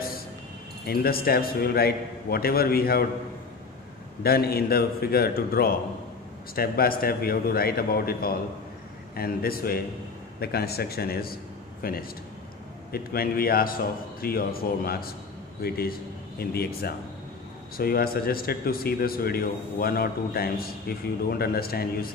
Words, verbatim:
In the steps we will write whatever we have done in the figure to draw. Step by step we have to write about it all, and this way the construction is finished. It when we ask of three or four marks it is in the exam. So you are suggested to see this video one or two times. If you don't understand, you